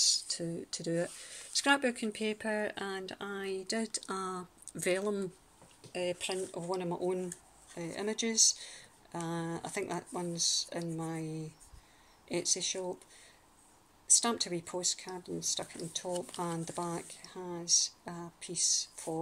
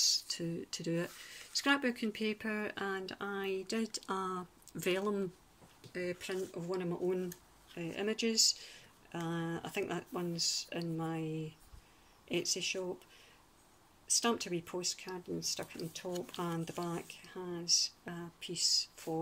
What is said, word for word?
to, to do it. Scrapbook and paper, and I did a vellum uh, print of one of my own uh, images. Uh, I think that one's in my Etsy shop. Stamped a wee postcard and stuck it on top, and the back has a piece for